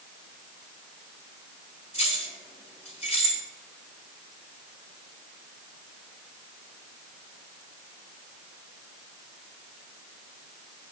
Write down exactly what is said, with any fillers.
(no speech)